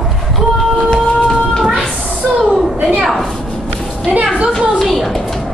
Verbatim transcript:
Oh, asso! Daniel! Daniel, dois mãozinhos.